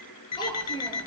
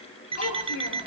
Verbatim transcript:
Thank you.